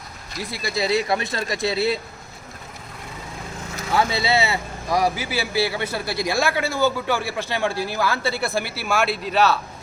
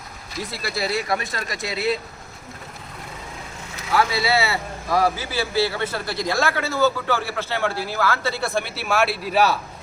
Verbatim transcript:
D C ಕಚೇರಿ, commissioner ಕಚೇರಿ, ಆಮೇಲೆ B B M P commissioner ಕಚೇರಿ ಎಲ್ಲ ಕಡೆನೂ ಹೋಗ್ಬಿಟ್ಟು ಅವ್ರಿಗೆ ಪ್ರಶ್ನೆ ಮಾಡ್ತೀವಿ, ನೀವು ಆಂತರಿಕ ಸಮಿತಿ ಮಾಡಿದ್ದೀರಾ?